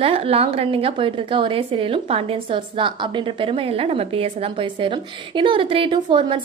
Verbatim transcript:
Long ரன்னிங்காக போயிட்டு இருக்க ஒரே சீரியலும் பாண்டியன் ஸ்டோர்ஸ் தான் அப்படின்ற பெருமை எல்லாம் நம்ம பிஎஸ் தான் போய் சேரும். இன்னும் ஒரு த்ரீ டு ஃபோர் மந்த்ஸ்